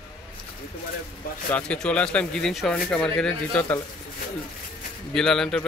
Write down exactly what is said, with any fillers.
তো আজকে চলে আসলাম গিদিন সরণিকা মার্কেটের দ্বিতীয় তলা বিলাল এন্টারপ্রাইজ